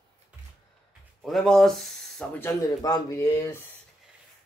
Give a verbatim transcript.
おはようございます。サブチャンネルバンビです。